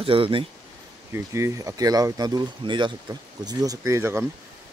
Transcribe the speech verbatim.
ज़रूरत नहीं, क्योंकि अकेला इतना दूर नहीं जा सकता, कुछ भी हो सकता है ये जगह में।